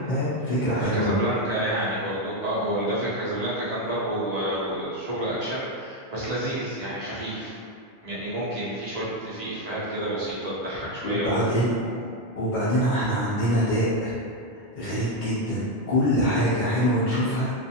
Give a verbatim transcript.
فاهم فكره في حلوه. كازابلانكا يعني برضو اه، هو اللي ده في كازابلانكا كان ضرب و- وشغل اكشن، بس لذيذ يعني خفيف. يعني ممكن في شوية في افيهات كده بسيطة تضحك شوية و... وبعدين وبعدين احنا عندنا داء غريب جدا، كل حاجه حلوه نشوفها